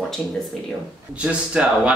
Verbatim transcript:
watching this video. Just uh, one